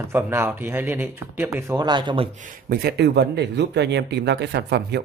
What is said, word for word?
sản phẩm nào thì hãy liên hệ trực tiếp đến số hotline cho mình. Mình sẽ tư vấn để giúp cho anh em tìm ra cái sản phẩm hiệu